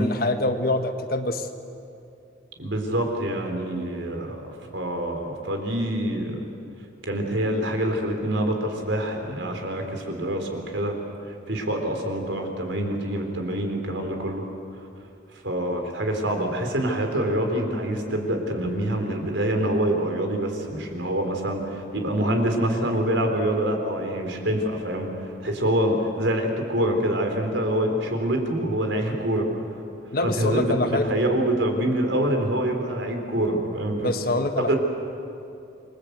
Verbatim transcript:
كل حاجه وبيقعد على الكتاب بس. بالظبط يعني ف... فدي كانت هي الحاجة اللي خلتني إن أنا أبطل سباحة، يعني عشان أركز في الدراسة وكده، مفيش وقت أصلا تروح التمرين وتيجي من التمرين والكلام ده كله، فكانت حاجة صعبة. بحس إن حياة الرياضي أنت عايز تبدأ تنميها من البداية إن هو يبقى رياضي بس، مش إن هو مثلا يبقى مهندس مثلا وبيلعب رياضة، لا يعني مش هتنفع، فاهم؟ تحس هو زي لعيبة الكورة كده، عارف أنت هو شغلته هو لعيب كورة. لا بس أقول لك على حاجة، هي هو بتربيه من الأول إن هو يبقى لعيب كورة، فاهم؟ بس هقول لك على